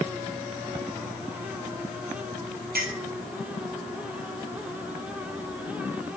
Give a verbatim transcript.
(no speech)